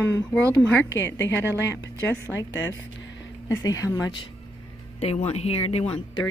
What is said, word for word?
Um, World Market, they had a lamp just like this. Let's see how much they want here. They want thirty.